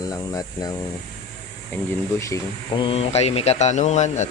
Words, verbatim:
ng nut ng engine bushing. Kung kayo may katanungan at